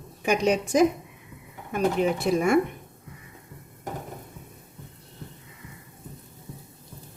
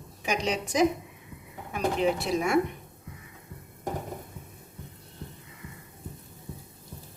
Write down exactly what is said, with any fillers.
கட்லெட்ஸை நம்ம இப்படி வச்சிடலாம்.